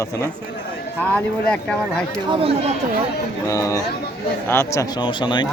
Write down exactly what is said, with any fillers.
আছে না খালি বলে একটা আমার ভাই। আচ্ছা সমস্যা নাই।